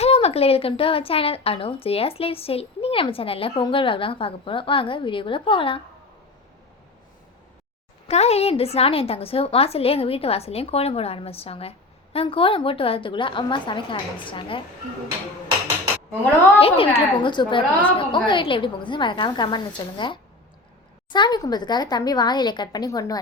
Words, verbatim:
Hello மக்களே, welcome to our channel Anu Jaya's life style. இன்றைக்கி நம்ம சேனலில் பொங்கல் vlog தான் பார்க்க போகிறோம். வாங்க வீடியோக்குள்ளே போகலாம். காலையிலே இருந்துச்சு நானும் என் தங்கச்சும் வாசல்லையும் எங்கள் வீட்டு வாசல்லையும் கோலம் போட ஆரம்பிச்சிட்டாங்க. நாங்கள் கோலம் போட்டு வரதுக்குள்ளே அம்மா சமைக்க ஆரம்பிச்சிட்டாங்க. எங்கள் வீட்டில் பொங்கல் சூப்பராக இருந்துச்சு. உங்கள் வீட்டில் எப்படி பொங்குச்சு மறக்காமல் கமெண்ட்னு சொல்லுங்கள். சாமி கும்பிட்றதுக்காக தம்பி வாழையில கட் பண்ணி கொண்டு